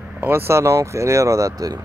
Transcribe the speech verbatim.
آقا سلام، خیلی ارادت داریم.